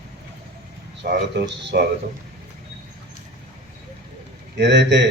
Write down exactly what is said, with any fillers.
స్వాగతం సుస్వాగతం. ఏదైతే